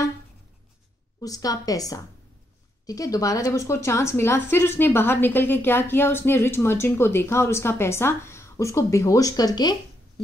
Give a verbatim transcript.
उसका पैसा। ठीक है, दोबारा जब उसको चांस मिला फिर उसने बाहर निकल के क्या किया, उसने रिच मर्चेंट को देखा और उसका पैसा उसको बेहोश करके